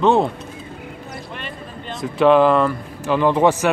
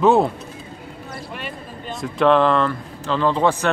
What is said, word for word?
Bon, c'est un, un endroit sympa.